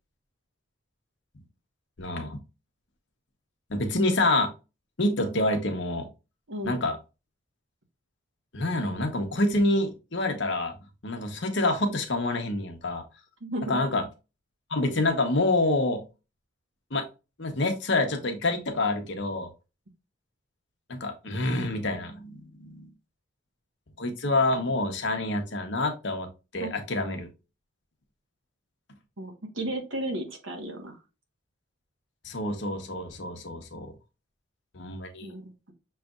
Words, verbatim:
なあ。別にさ、ニットって言われても、うん。なんか、なんやろ、なんかもうこいつに言われたら、もうなんかそいつがホッとしか思われへんねやんか。なんか、なんか、まあ別になんかもう、ま、まあね、そりゃちょっと怒りとかあるけど、なんか、うーん、みたいな。こいつはもうしゃあねえやつやなって思って諦める。もう呆れてるに近いよな。そうそうそうそうそうそう。ほんまに。うん。